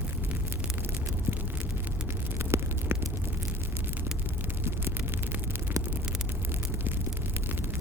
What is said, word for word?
(no speech)